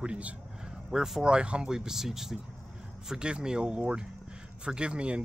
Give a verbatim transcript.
iniquities. Wherefore I humbly beseech thee, forgive me, O Lord, forgive me and